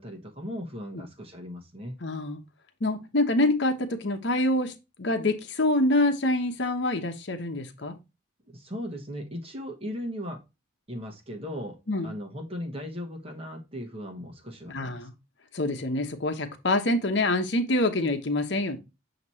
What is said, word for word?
たりとかも不安が少しありますね。ああ、の、なんか何かあった時の対応しができそうな社員さんはいらっしゃるんですか？そうですね、一応いるにはいますけど、うん。あの、ほんとに大丈夫かなっていう不安も少しはあります。ああ、そうですよね。そこはひゃくパーセントね、安心っていうわけにはいきませんよ。